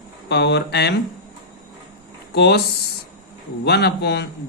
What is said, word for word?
power m cos one upon